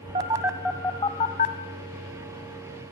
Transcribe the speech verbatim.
(no speech)